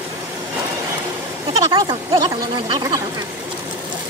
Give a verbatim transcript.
这边稍微松，有点松，没有你来的不能太松啊。